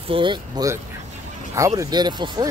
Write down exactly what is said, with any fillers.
for it, but I would have did it for free.